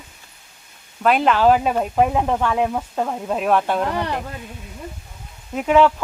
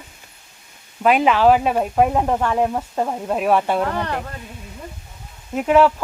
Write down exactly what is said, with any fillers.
बाईंना आवडलं भाई, पहिल्यांदाच आलंय, मस्त भारी भारी वातावरण म्हणते इकडं.